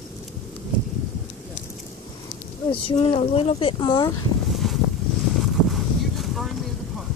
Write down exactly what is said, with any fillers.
Let's zoom in a little bit more.